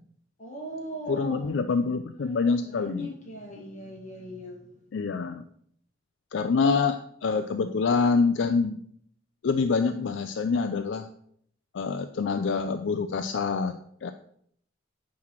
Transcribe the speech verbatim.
Kurang lebih delapan puluh persen, banyak sekali. Banyak ya, iya iya iya. Iya, karena uh, kebetulan kan lebih banyak bahasanya adalah uh, tenaga buruh kasar. Ya.